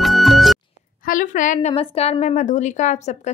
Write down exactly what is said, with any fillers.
Hello friend, नमस्कार। मैं मधुलिका आप सबका